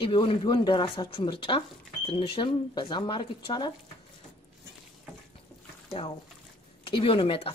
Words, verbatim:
ቢሆን ቢሆን እንደራሳችሁ ምርጫ ትንሽም በዛም ማድረግ ይቻላል ያው ቂቤው ነው የሚያጣ